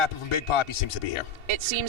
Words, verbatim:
From Big Papi seems to be here. It seems